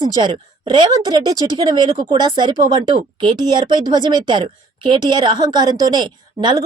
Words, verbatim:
విమర్శించారు. రేవంత్ రెడ్డి చిటికెన వేలుకు కూడా సరిపోవంటూ కేటీఆర్ పై ధ్వజమెత్తారు. కేటీఆర్ అహంకారంతోనే నలుగురు